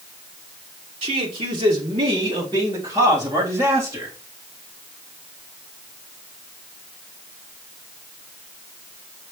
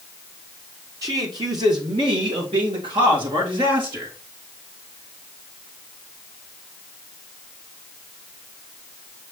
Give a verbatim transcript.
She accuses me of being the cause of our disaster.